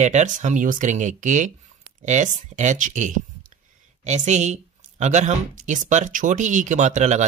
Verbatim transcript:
Letters हम use करेंगे के एस एच ए। ऐसे ही अगर हम इस पर छोटी ई की मात्रा लगा